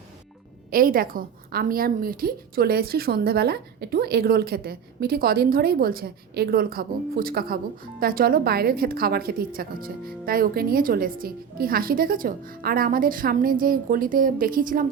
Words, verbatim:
এই দেখো আমি আর মিঠি চলে এসেছি সন্ধ্যেবেলা একটু এগরোল খেতে। মিঠি কদিন ধরেই বলছে এগরোল খাবো, ফুচকা খাবো, তাই চলো বাইরের খেতে খাবার খেতে ইচ্ছা করছে, তাই ওকে নিয়ে চলে এসেছি। কি হাসি দেখেছো? আর আমাদের সামনে যে গলিতে দেখিয়েছিলাম